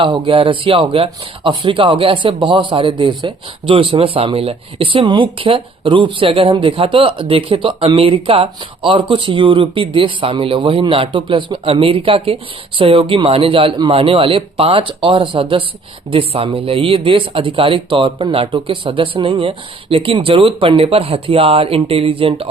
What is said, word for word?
हो गया, रसिया हो गया, अफ्रीका हो गया, ऐसे बहुत सारे देश है जो इसमें शामिल है। इसमें मुख्य रूप से अगर हम देखा तो देखें तो अमेरिका और कुछ यूरोपीय देश शामिल है। वही नाटो प्लस में अमेरिका के सहयोगी माने जा माने वाले पांच और सदस्य देश शामिल है। ये देश आधिकारिक तौर पर नाटो के सदस्य नहीं है, लेकिन जरूरत पड़ने पर हथियार, इंटेलिजेंट